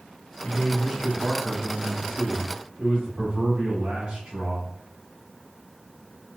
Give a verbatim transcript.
You gave Mister Parker one too. It was the proverbial last straw.